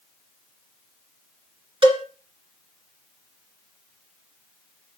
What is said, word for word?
(no speech)